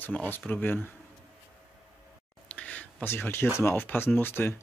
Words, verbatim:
zum Ausprobieren. Was ich halt hier jetzt immer aufpassen musste,